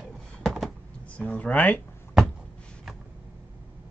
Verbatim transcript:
Sounds right.